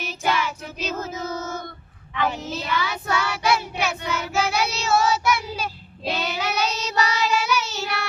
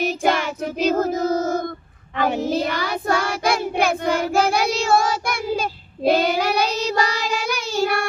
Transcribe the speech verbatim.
ಚಾಚುತ್ತಿಹುದು. ಅಲ್ಲಿ ಆ ಸ್ವಾತಂತ್ರ್ಯ ಸ್ವರ್ಗದಲ್ಲಿ ಓ ತಂದೆ, ಏಳಲೈ ಬಾಳಲೈ ನಾ